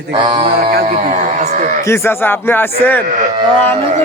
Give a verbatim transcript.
কি চাচা আপনি আসছেন?